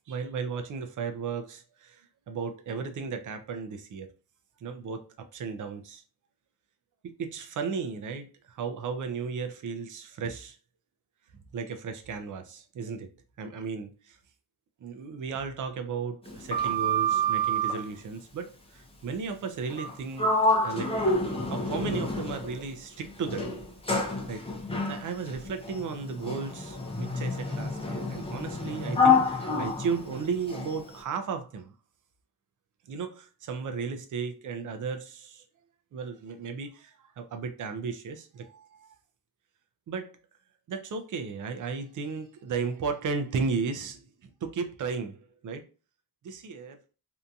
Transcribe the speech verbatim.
while while watching the fireworks, about everything that happened this year, you know, both ups and downs. I- it's funny, right, how how a new year feels fresh, like a fresh canvas, isn't it? I, I mean, we all talk about setting goals, making resolutions, but many of us really think, uh, like, how, how many of them are really stick to them, right? I, I was reflecting on the goals which I set last year, and honestly, I think I achieved only about half of them. You know, some were realistic and others, well, m- maybe a, a bit ambitious, like, but that's okay. I, I think the important thing is to keep trying, right? This year